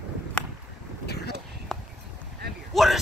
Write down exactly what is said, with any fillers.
What is